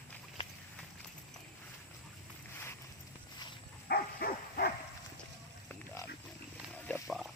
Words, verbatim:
Dami ng nadapa.